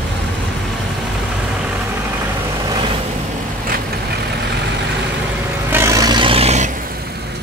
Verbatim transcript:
(no speech)